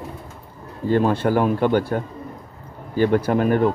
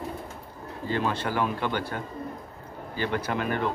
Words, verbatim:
ये माशाल्लाह उनका बच्चा, ये बच्चा मैंने रोक